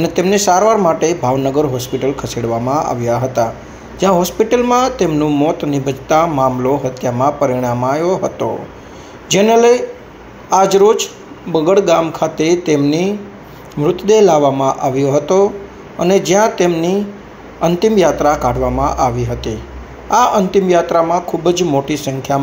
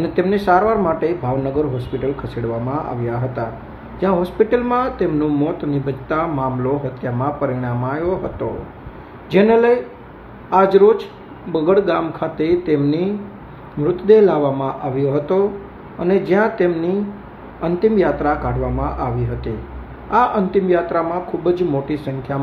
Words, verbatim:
અને તેમને સારવાર માટે ભાવનગર હોસ્પિટલ ખસેડવામાં આવ્યા હતા, જ્યાં હોસ્પિટલમાં તેમનું મોત નિપજતા મામલો હત્યામાં પરિણમ્યો હતો, જેને લઈ આજરોજ બગડ ગામ ખાતે તેમની મૃતદેહ લાવવામાં આવ્યો હતો અને જ્યાં તેમની અંતિમ યાત્રા કાઢવામાં આવી હતી। આ અંતિમ યાત્રામાં ખૂબ જ મોટી સંખ્યામાં